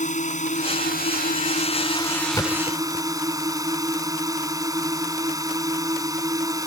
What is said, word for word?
(no speech)